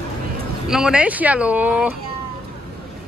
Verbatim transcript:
Nunggu Nesya loh.